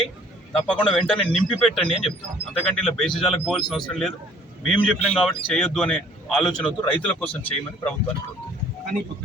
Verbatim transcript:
తప్పకుండా వెంటనే నింపి పెట్టండి అని చెప్తున్నాం. అంతకంటే ఇలా బేసిజాలకు పోవాల్సిన అవసరం లేదు. మేము చెప్పినాం కాబట్టి చేయొద్దు అనే ఆలోచనతో రైతుల కోసం చేయమని ప్రభుత్వానికి కోరుతున్నాం.